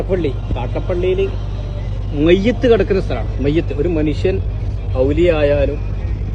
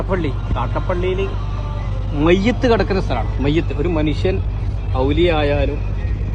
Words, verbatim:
പള്ളി കാക്കപ്പള്ളിയിൽ മയ്യത്ത് കിടക്കുന്ന സ്ഥലമാണ്. മയ്യത്ത് ഒരു മനുഷ്യൻ ഔലിയായാലും